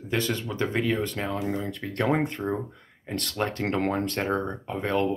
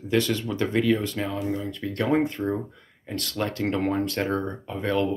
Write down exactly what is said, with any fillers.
this is what the videos now I'm going to be going through and selecting the ones that are available